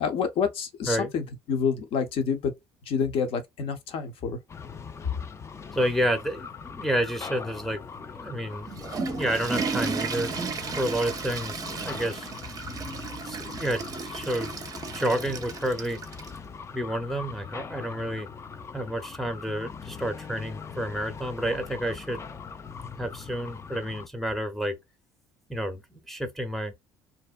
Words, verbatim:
Uh, what what's Right. something that you would like to do but you don't get like enough time for? So yeah, th- yeah, as you said, there's like, I mean, yeah, I don't have time either for a lot of things. I guess, yeah. So jogging would probably be one of them. Like I I don't really have much time to, to start training for a marathon, but I, I think I should have soon. But I mean, it's a matter of like, you know, shifting my